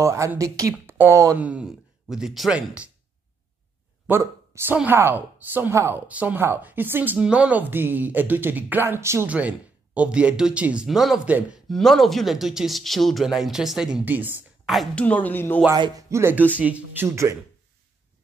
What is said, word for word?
and they keep on with the trend. But somehow, somehow, somehow, it seems none of the Edochie, the grandchildren of the Edochies, none of them, none of you Edochie's children are interested in this. I do not really know why you Edochie children